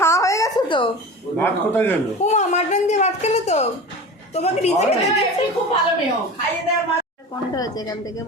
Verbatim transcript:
খাওয়া হয়ে গেছে তো? ভাত কোথায় গেল? উমা মাটন দিয়ে ভাত খেলে তো? তোমাকে নিজে খেতে দিয়েছি। খুব ভালো মেয়ে, খাইয়ে দেয়। কোনটা হচ্ছে এখান থেকে?